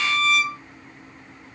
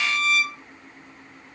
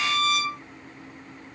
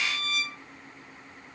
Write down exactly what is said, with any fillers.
(no speech)